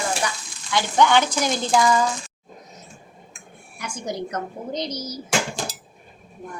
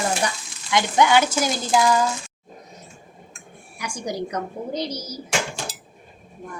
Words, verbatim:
அவ்வளோதான், அடுப்பை அடைச்சிட வேண்டியதா. நசி கோரிங் கம்பு ரெடி.